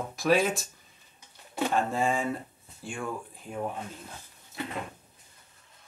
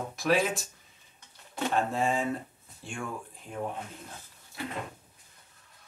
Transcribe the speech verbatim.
plate, and then you'll hear what I mean.